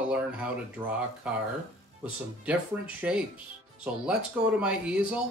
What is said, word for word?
learn how to draw a car with some different shapes. So let's go to my easel